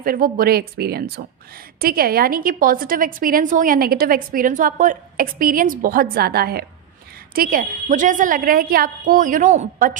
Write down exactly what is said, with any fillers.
फिर वो बुरे एक्सपीरियंस हो, ठीक है। यानी कि पॉजिटिव एक्सपीरियंस हो या नेगेटिव एक्सपीरियंस हो, आपको एक्सपीरियंस बहुत ज़्यादा है, ठीक है। मुझे ऐसा लग रहा है कि आपको यू नो बच